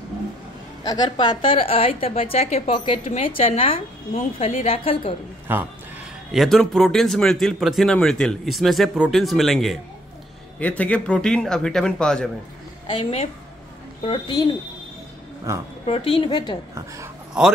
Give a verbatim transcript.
अगर पातर आई तो बच्चा के पॉकेट में चना मूंगफली राखल करू। हाँ, यातून प्रोटीन्स मिळतील, प्रथिना मिळतील। इसमें से प्रोटीन्स मिलेंगे। ये थे प्रोटीन और विटामिन पा जाए। एमे प्रोटीन हाँ प्रोटीन भेटत। हाँ।